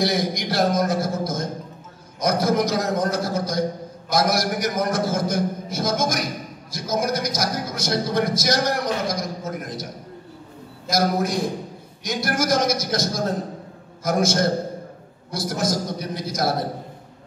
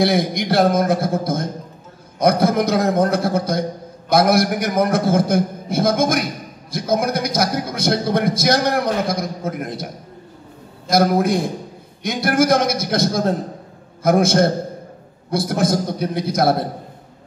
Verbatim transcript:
ইটার মন রক্ষা করতে হয়, অর্থ মন্ত্রণালয়ের মন রক্ষা করতে হয়, বাংলাদেশ ব্যাংকের মন রক্ষা করতে হয়, সর্বোপরি যে কোম্পানিতে আমি চাকরি করবো সেই কোম্পানির চেয়ারম্যানের মন রক্ষা করা কঠিন হয়ে যায়। কারণ উনি ইন্টারভিউতে আমাকে জিজ্ঞাসা করবেন, হারুন সাহেব বুঝতে পারছেন তো কেমনি কি চালাবেন,